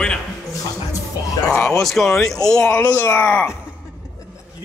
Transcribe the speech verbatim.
Winner. Oh, that's far. Oh, what's going on here? Oh, look at that.